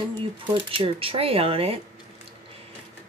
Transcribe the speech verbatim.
You put your tray on it,